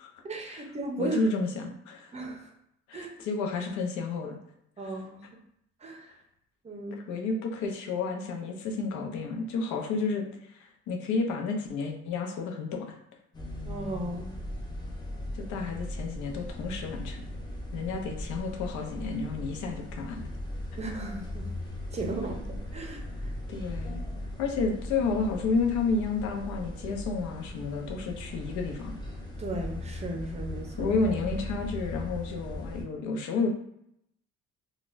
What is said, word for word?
我就不是这么想，结果还是分先后了。哦，嗯可遇不可求啊，想一次性搞定，就好处就是你可以把那几年压缩的很短，哦，就带孩子前几年都同时完成，人家得前后拖好几年，你说你一下就干完了。挺好的。对，而且最好的好处，因为他们一样大的话，你接送啊什么的都是去一个地方。对，是是没错。如果有年龄差距，然后就哎有有时候